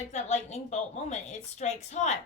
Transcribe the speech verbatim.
Like that lightning bolt moment. It strikes hot.